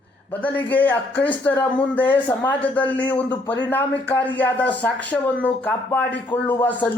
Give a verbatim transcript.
ಬದಲಿಗೆ ಅಕ್ರೈಸ್ತರ ಮುಂದೆ ಸಮಾಜದಲ್ಲಿ ಒಂದು ಪರಿಣಾಮಕಾರಿಯಾದ ಸಾಕ್ಷ್ಯವನ್ನು ಕಾಪಾಡಿಕೊಳ್ಳುವ